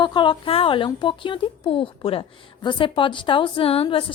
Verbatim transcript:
Vou colocar, olha, um pouquinho de púrpura. Você pode estar usando essas